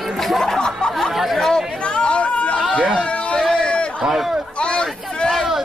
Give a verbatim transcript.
Yeah. Five.